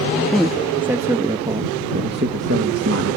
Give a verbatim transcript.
Thanks. That's really cool. Super silly smile.